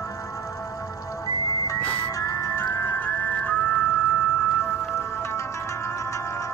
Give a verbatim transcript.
(no speech)